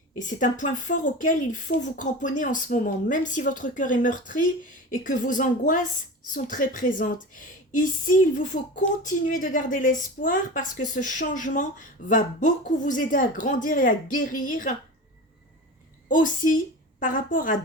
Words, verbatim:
Et c'est un point fort auquel il faut vous cramponner en ce moment, même si votre cœur est meurtri et que vos angoisses sont très présentes. Ici, il vous faut continuer de garder l'espoir parce que ce changement va beaucoup vous aider à grandir et à guérir aussi par rapport à